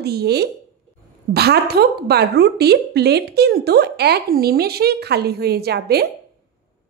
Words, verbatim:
দিয়ে ভাত হোক বা রুটি প্লেট কিন্তু এক নিমেষেই খালি হয়ে যাবে।